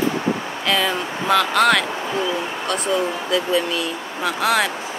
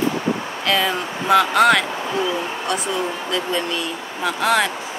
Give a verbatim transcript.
And my aunt, who also lived with me, my aunt